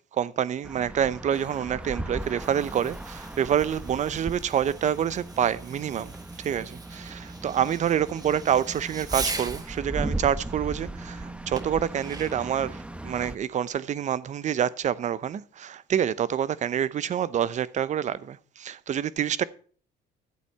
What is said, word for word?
Company মানে একটা employee যখন অন্য একটা এমপ্লয়িকে রেফারেল করে, রেফারেলের বোনাস হিসেবে ছ হাজার টাকা করে সে পায় মিনিমাম, ঠিক আছে? তো আমি ধর এরকম বড় একটা আউটসোর্সিংয়ের কাজ করবো, সে জায়গায় আমি চার্জ করবো যে যত কটা ক্যান্ডিডেট আমার মানে এই কনসাল্টিং মাধ্যম দিয়ে যাচ্ছে আপনার ওখানে, ঠিক আছে, তত কথা ক্যান্ডিডেট পিছু আমার দশ হাজার টাকা করে লাগবে। তো যদি তিরিশটা